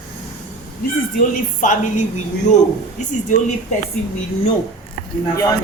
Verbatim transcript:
This is the only family we know. This is the only person we know. You